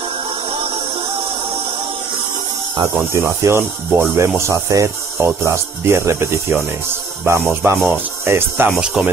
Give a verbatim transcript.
A continuación volvemos a hacer otras diez repeticiones. Vamos, vamos, estamos comenzando.